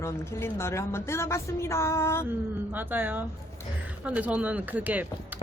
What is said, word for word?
그런 캘린더를 한번 뜯어봤습니다. 음, 맞아요. 근데 저는 그게